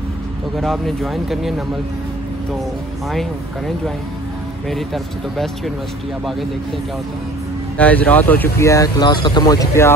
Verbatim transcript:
तो अगर आपने ज्वाइन करनी है नमल तो आएँ करें ज्वाइन, मेरी तरफ से तो बेस्ट यूनिवर्सिटी। अब आगे देखते हैं क्या होता है। गाइस रात हो चुकी है, क्लास ख़त्म हो चुकी है।